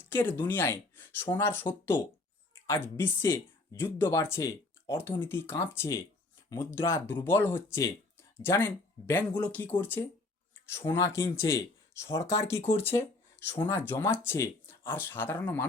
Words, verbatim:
আজকের দুনিয়ায় সোনার সত্য, আজ বিশ্বে যুদ্ধ বাড়ছে, অর্থনীতি কাঁপছে, মুদ্রা দুর্বল হচ্ছে। জানেন ব্যাংকগুলো কি করছে? সোনা কিনছে। সরকার কি করছে? সোনা জমাচ্ছে। আর সাধারণ মানুষ